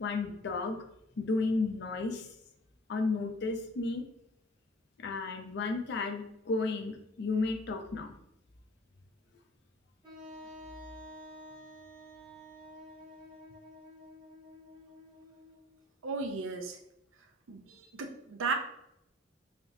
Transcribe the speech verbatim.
one dog doing noise or notice me, and one cat going, "You may talk now." Oh yes, the, that